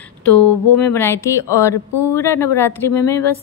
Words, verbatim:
तो वो मैं बनाई थी। और पूरा नवरात्रि में मैं बस